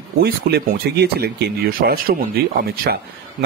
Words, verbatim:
ওই স্কুলে পৌঁছে গিয়েছিলেন কেন্দ্রীয় স্বরাষ্ট্রমন্ত্রী অমিত শাহ।